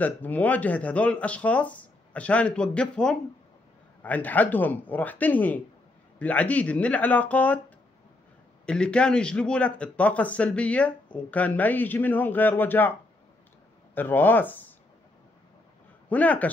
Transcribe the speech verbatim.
بمواجهة هذول الأشخاص عشان توقفهم عند حدهم، وراح تنهي العديد من العلاقات اللي كانوا يجلبوا لك الطاقة السلبية وكان ما يجي منهم غير وجع الرأس. هناك